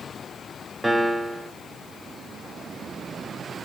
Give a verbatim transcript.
(no speech)